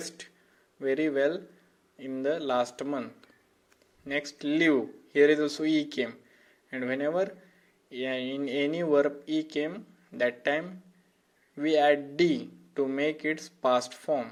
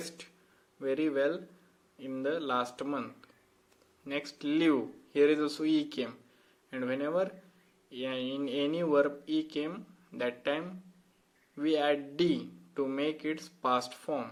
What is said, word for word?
very well in the last month. Next, live. Here is also E came, and whenever in any verb E came, that time we add D to make its past form.